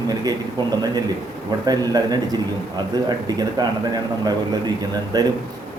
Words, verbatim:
ഇങ്ങനെ കയറ്റി കൊണ്ടുവന്നു കഴിഞ്ഞല്ലേ ഇവിടുത്തെ എല്ലാവരും അടിച്ചിരിക്കും. അത് അടിക്കുന്നത് കാണാൻ തന്നെയാണ് നമ്മളെ പോലെ ഇരിക്കുന്നത്. എന്തായാലും